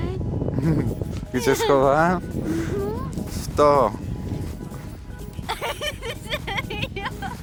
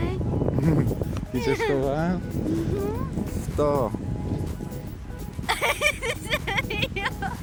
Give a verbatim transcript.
Gdzie schowałem? W to.